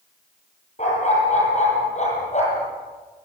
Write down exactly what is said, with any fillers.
(no speech)